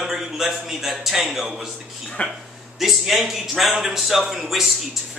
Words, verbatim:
number you left me, that tango was the key. This Yankee drowned himself in whiskey to